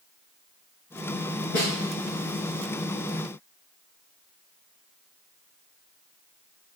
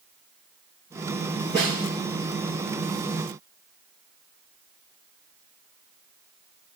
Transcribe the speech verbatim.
(no speech)